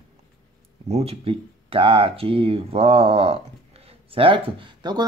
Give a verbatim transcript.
multiplicativo, certo? Então, quando